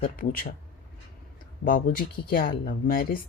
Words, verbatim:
कर पूछा, बाबूजी की क्या लव मैरिज